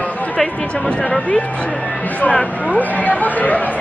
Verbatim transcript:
Tutaj zdjęcia można robić przy znaku.